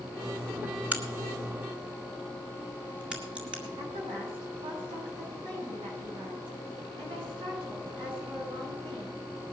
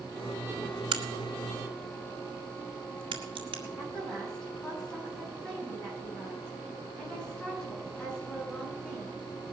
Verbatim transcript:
At the last, Constant complained without denial, and I started to ask for one thing.